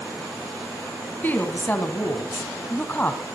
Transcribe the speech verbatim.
Feel the cellar walls. Look up.